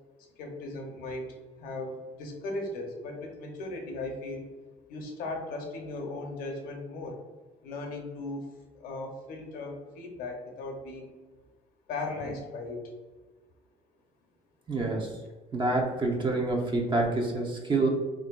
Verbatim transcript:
skepticism might have discouraged us, but with maturity, I feel you start trusting your own judgment more, learning to f- uh, filter feedback without being paralyzed by it. Yes, that filtering of feedback is a skill